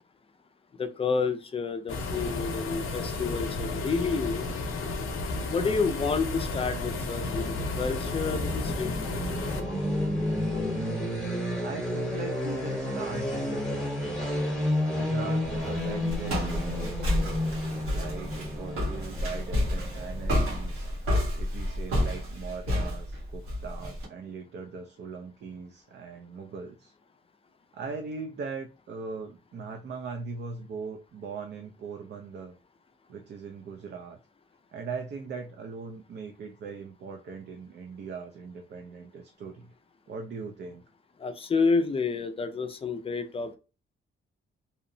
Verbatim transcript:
The culture, the food, and festivals are really unique. What do you want to start with first? Maybe the culture or the history? I think that we can start with the architecture, like Mughal, gardens and palaces. If we say like Mauryas, Guptas, and later the Solankis and Mughals. I read that uh, Mahatma Gandhi was bo- born in Porbandar, which is in Gujarat, and I think that alone make it very important in India's independent story. What do you think? Absolutely, that was some great topic.